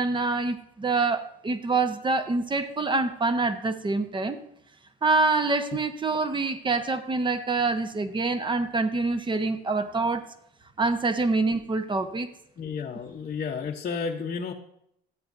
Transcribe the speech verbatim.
and uh, if the it was the insightful and fun at the same time. Uh, let's make sure we catch up in like uh, this again and continue sharing our thoughts on such a meaningful topics. Yeah, yeah, it's a you know